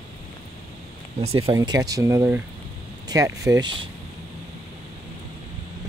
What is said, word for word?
Let's see if I can catch another catfish.